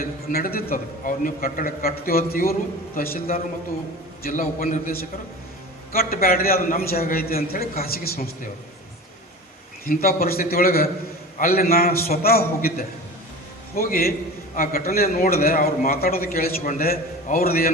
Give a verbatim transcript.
ನಡೆದಿರ್ತದೆ. ಅವ್ರು ನೀವು ಕಟ್ಟಡ ಕಟ್ತೀವಿ ಅಂತ ಇವರು ತಹಶೀಲ್ದಾರ್ ಮತ್ತು ಜಿಲ್ಲಾ ಉಪನಿರ್ದೇಶಕರು ಕಟ್ಟಬೇಡ್ರಿ, ಅದು ನಮ್ಮ ಜಾಗ ಐತೆ ಅಂಥೇಳಿ ಖಾಸಗಿ ಸಂಸ್ಥೆಯವರು. ಇಂಥ ಪರಿಸ್ಥಿತಿ ಒಳಗೆ ಅಲ್ಲಿ ನಾ ಸ್ವತಃ ಹೋಗಿದ್ದೆ. ಹೋಗಿ ಆ ಘಟನೆ ನೋಡಿದೆ, ಅವ್ರು ಮಾತಾಡೋದು ಕೇಳಿಸ್ಕೊಂಡೆ. ಅವ್ರದ್ದು ಏನು